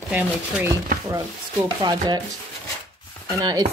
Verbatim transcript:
family tree for a school project. And I, it's